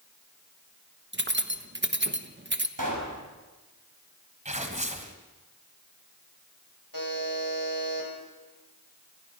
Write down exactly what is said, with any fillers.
(no speech)